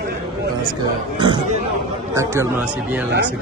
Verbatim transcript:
parce que actuellement c'est bien là.